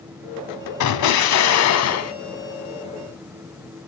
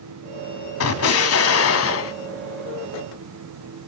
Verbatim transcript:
(no speech)